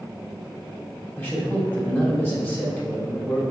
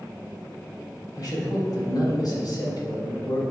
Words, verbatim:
I should hope that none of us have said to it, we're